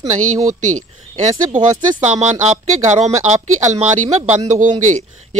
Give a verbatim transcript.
नहीं होती। ऐसे बहुत से सामान आपके घरों में आपकी अलमारी में बंद होंगे।